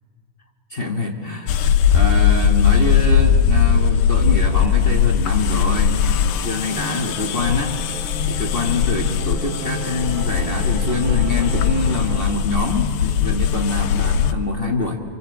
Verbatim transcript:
Xem hết. Ờ, nói như là tôi nghĩ là bóng cách đây hơn năm rồi, giờ hay đá ở cơ quan á, cơ quan tổ, tổ chức các giải đá thường xuyên, anh em cũng làm, làm một nhóm gần như tuần nào là tầm một hai buổi